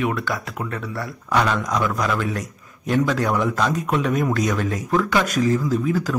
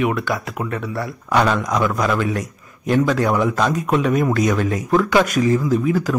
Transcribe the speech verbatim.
ோடு காத்துக் கொண்டிருந்தாள். ஆனால் அவர் வரவில்லை என்பதை அவளால் தாங்கிக் கொள்ளவே முடியவில்லை. பொருட்காட்சியில் இருந்து வீடு திரும்ப